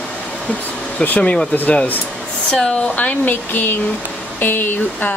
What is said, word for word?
Oops. So show me what this does. So I'm making a uh,